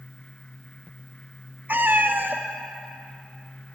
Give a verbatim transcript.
(no speech)